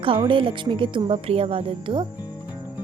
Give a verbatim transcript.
ಕವಡೆ ಲಕ್ಷ್ಮಿಗೆ ತುಂಬ ಪ್ರಿಯವಾದದ್ದು.